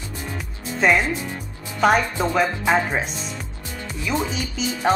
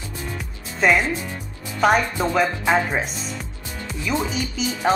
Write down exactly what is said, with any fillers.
Then, type the web address U E P L